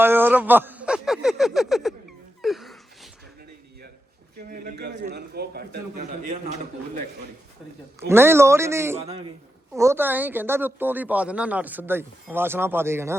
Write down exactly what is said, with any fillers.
ਆਇਓ ਰੱਬਾ ਨਹੀਂ ਲੋੜ ਹੀ ਨਹੀਂ ਉਹ ਤਾਂ ਐਂ ਕਹਿੰਦਾ ਵੀ ਉੱਤੋਂ ਦੀ ਪਾ ਦੇਣਾ ਨਟ ਸਿੱਧਾ ਹੀ ਵਾਸਣਾ ਪਾ ਦੇਗਾ ਨਾ